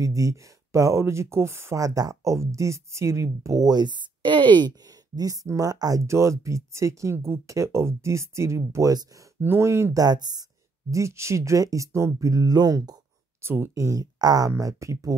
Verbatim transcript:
the biological father of these three boys. Hey, this man had just be taking good care of these three boys, knowing that these children is not belong to him. Ah, my people.